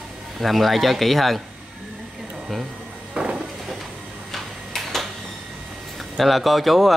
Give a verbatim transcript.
Làm lại cho kỹ hơn. Đây là cô chú